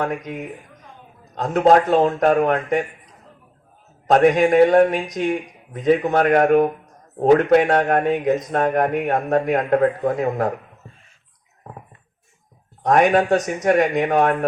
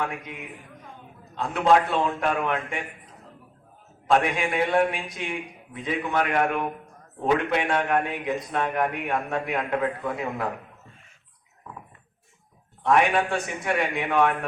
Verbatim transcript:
మనకి అందుబాటులో ఉంటారు అంటే పదిహేను ఏళ్ళ నుంచి విజయ్ కుమార్ గారు ఓడిపోయినా కానీ గెలిచినా కానీ అందరినీ అంటబెట్టుకొని ఉన్నారు. ఆయనంత సిన్సియర్గా నేను ఆయన